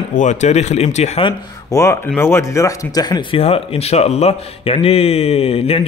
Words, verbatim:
وتاريخ الامتحان والمواد اللي راح تمتحن فيها ان شاء الله. يعني اللي عنده